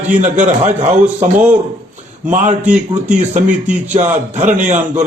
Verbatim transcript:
नगर हज house समोर Marty कृती समितीच्या धरणे आंदोलन